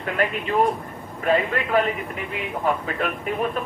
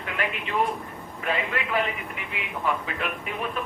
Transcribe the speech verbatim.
जो प्राइवेट वाले जितने भी हॉस्पिटल्स थे वो सब